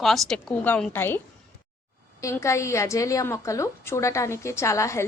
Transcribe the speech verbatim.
Cost ఎక్కువగా ఉంటాయి. ఇంకా ఈ అజేలియా మొక్కలు చూడటానికి చాలా హెల్తీ